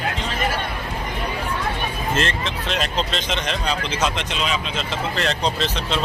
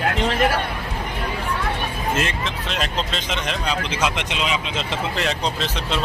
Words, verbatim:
ये एक aqua pressure है, मैं आपको दिखाता चला हूँ अपने दर्शकों को। Aqua pressure